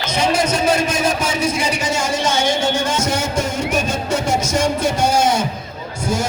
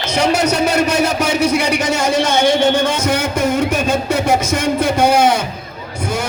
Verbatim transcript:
शंभर शंभर रुपयाचा पारितोषिक या ठिकाणी आलेला आहे. धन्यवाद. शेत उरत फक्त पक्ष्यांचं थवा.